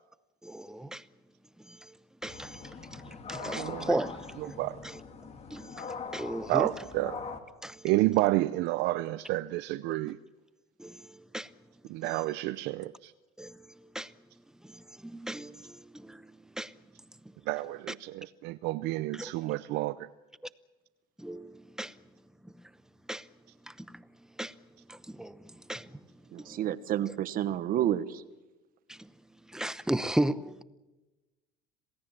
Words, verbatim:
That's the point. Mm-hmm. Oh my God. Anybody in the audience that disagree, now is your chance. Now is your chance. Ain't gonna be in here too much longer. See that seven percent on rulers.